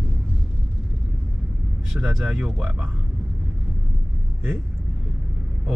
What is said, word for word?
是的，在右拐吧？诶，哦，